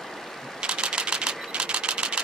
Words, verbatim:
(no speech)